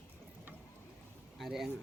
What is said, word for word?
Ada yang